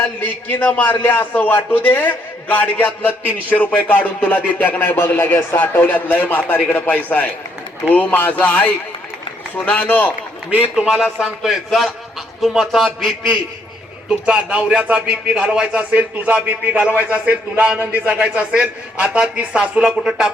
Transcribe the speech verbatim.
लेकीनं मारल्या असं वाटू दे, गाडग्यातलं तीनशे रुपये काढून तुला देत्या का नाही बघ लगेच. साठवल्यात लय म्हातारीकडे पैसा आहे. तू माझा ऐक सुनानो, मी तुम्हाला सांगतोय, जर तुमचा बीपी, तुमचा नवऱ्याचा बीपी घालवायचा असेल, तुझा बीपी घालवायचा असेल, तुला आनंदी जगायचा असेल, आता ती सासूला कुठं टाक